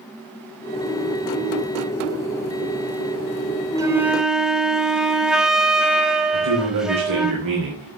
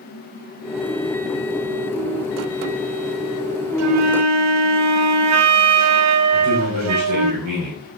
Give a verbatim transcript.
I didn't understand your meaning.